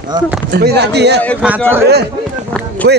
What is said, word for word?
कोई जाती है कोई